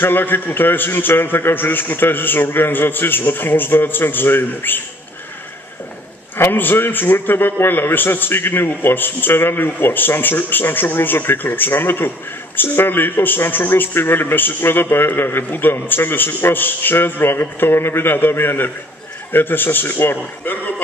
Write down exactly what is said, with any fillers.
ქალაქი ქუთაისი მწერალთა კავშირის ქუთაისის ორგანიზაციის ოთხმოცდაათ წელს ზეიმობს. Ამ ზეიმს უერთდება ყველა, ვისაც წიგნი უყვარს, მწერალი უყვარს, სამშობლოზე ფიქრობს, რამე თუ მწერალი იყოს სამშობლოს პირველი მესიტყვე და ბაირაღი, ბუდა მწერლის სიტყვას შეეძლო აღფრთოვანებინა ადამიანები, ეთესა სიყვარული.